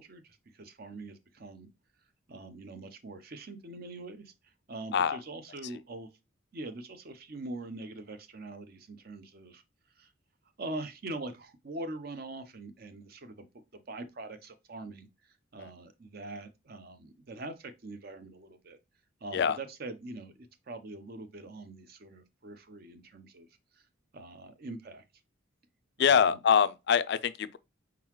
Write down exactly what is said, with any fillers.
just because farming has become, um, you know, much more efficient in many ways. Um, but Ah, there's I also, see. a, yeah, there's also a few more negative externalities in terms of, uh, you know, like water runoff and and the sort of the, b- the byproducts of farming uh, that um, that have affected the environment a little bit. Um, but Yeah. that said, you know, it's probably a little bit on the sort of periphery in terms of uh, impact. Yeah, Um, um, I I think you